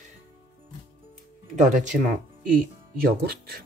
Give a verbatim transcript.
Dodat ćemo i jogurt.